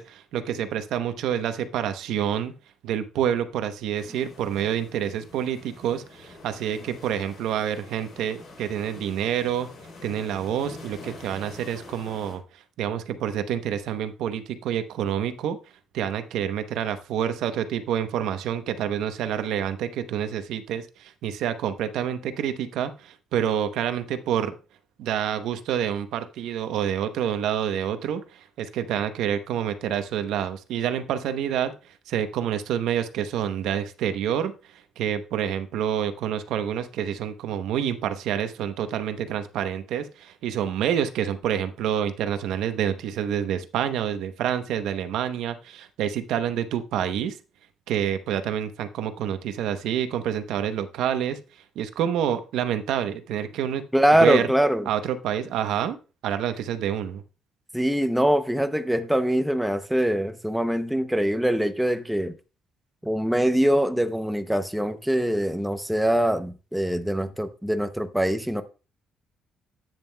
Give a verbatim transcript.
lo que se presta mucho es la separación del pueblo, por así decir, por medio de intereses políticos, así de que, por ejemplo, va a haber gente que tiene dinero, tienen la voz, y lo que te van a hacer es como, digamos que por cierto interés también político y económico, te van a querer meter a la fuerza otro tipo de información que tal vez no sea la relevante que tú necesites, ni sea completamente crítica, pero claramente por da gusto de un partido o de otro, de un lado o de otro, es que te van a querer como meter a esos lados. Y ya la imparcialidad se ve como en estos medios que son de exterior, que por ejemplo yo conozco algunos que sí son como muy imparciales, son totalmente transparentes y son medios que son por ejemplo internacionales de noticias desde España o desde Francia, desde Alemania, de ahí sí te hablan de tu país, que pues ya también están como con noticias así, con presentadores locales, y es como lamentable tener que uno Claro, ver claro. a otro país, ajá, hablar las noticias de uno. Sí, no, fíjate que esto a mí se me hace sumamente increíble el hecho de que un medio de comunicación que no sea eh, de nuestro, de nuestro país, sino